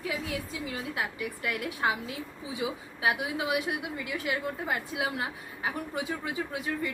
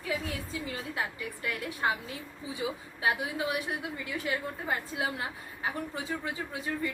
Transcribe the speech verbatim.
আমি এসেছি মিনতি তাঁত টেক্সটাইলে, সামনেই পুজো, তো এতদিন তোমাদের সাথে তো ভিডিও শেয়ার করতে পারছিলাম না, এখন প্রচুর প্রচুর প্রচুর